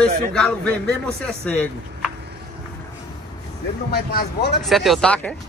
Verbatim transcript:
Se o galo vem mesmo ou se é cego. Ele não mete nas bolas. Você é teu taco, é?